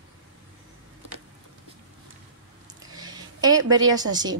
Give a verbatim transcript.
E verías así.